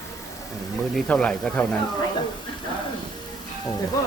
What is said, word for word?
มื้อนี้เท่าไหร่ก็เท่านั้นโอ้